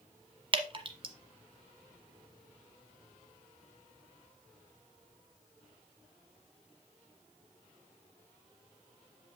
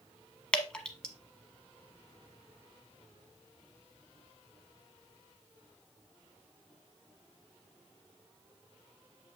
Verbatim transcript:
(no speech)